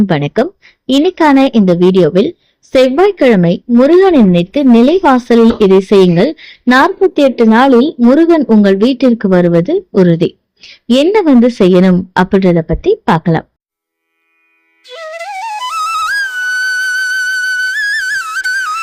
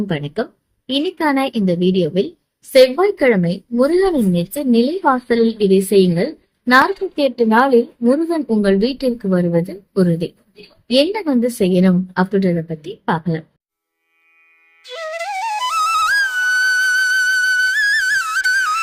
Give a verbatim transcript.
வணக்கம். இன்னைக்கான இந்த வீடியோவில் செவ்வாய்க்கிழமை முருகனை நினைத்து நிலைவாசலில் இதை செய்யுங்கள். நாற்பத்தி எட்டு நாளில் முருகன் உங்கள் வீட்டிற்கு வருவது உறுதி. என்ன வந்து செய்யணும் அப்படின்றத பத்தி பார்க்கலாம்.